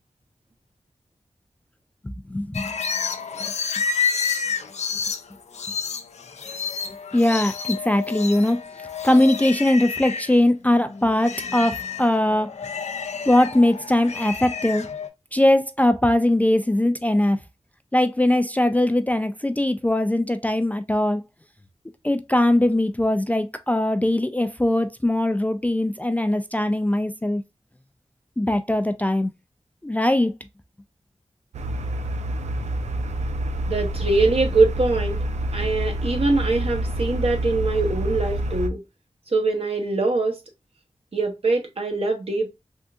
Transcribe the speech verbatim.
Yeah, exactly. You know, communication and reflection are a part of uh, what makes time effective. Just uh, passing days isn't enough. Like when I struggled with anxiety, it wasn't a time at all. It calmed me. It was like uh, daily effort, small routines, and understanding myself better the time. Right? That's really a good point. I uh, even I have seen that in my own life too. So when I lost a pet I love deep,